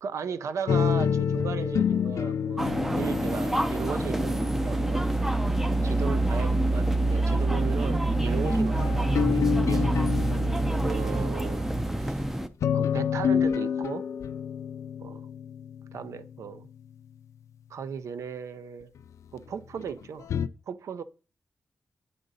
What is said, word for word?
그 아니 가다가 저 중간에 저기 뭐야 뭐 거기 배 타는 데도 있고 어 그다음에 어 가기 전에 그 폭포도 있죠. 폭포도